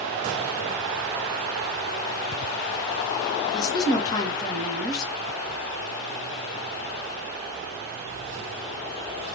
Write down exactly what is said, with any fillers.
This was no time to play on Mars.